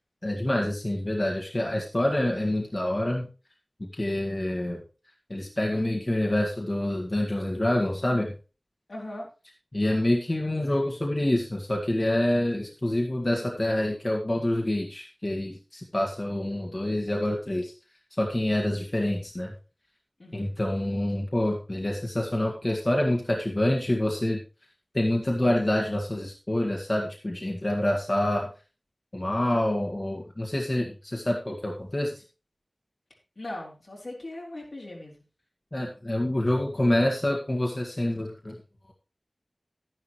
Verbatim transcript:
É demais, assim, de verdade. Acho que a história é muito da hora, porque eles pegam meio que o universo do Dungeons and Dragons, sabe? Aham. E é meio que um jogo sobre isso, só que ele é exclusivo dessa terra aí, que é o Baldur's Gate, que aí se passa o um, o dois e agora o três. Só que em eras diferentes, né? Uhum. Então, pô, ele é sensacional porque a história é muito cativante, você tem muita dualidade nas suas escolhas, sabe? Tipo, de entre abraçar o mal, ou... Não sei se você sabe qual que é o contexto. Não, só sei que é um R P G mesmo. É, é, o jogo começa com você sendo